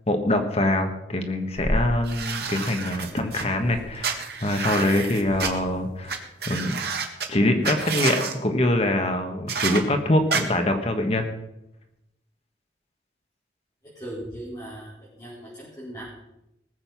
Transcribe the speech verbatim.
Hộ đập vào thì mình sẽ tiến hành thăm khám này, à, sau đấy thì uh, chỉ định các xét nghiệm cũng như là sử dụng các thuốc giải độc cho bệnh nhân. Thường khi mà bệnh nhân mà chấn thương nặng